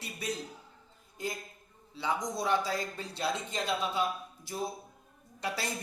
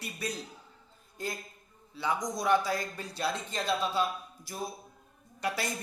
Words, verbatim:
bill एक लागू हो रहा था, एक बिल जारी किया जाता था जो कतई